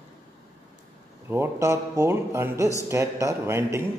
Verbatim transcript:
rotor pole and stator winding.